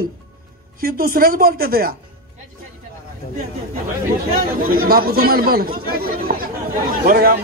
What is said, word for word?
ही दुसरंच बोलते या बापू तुम्हाला बोल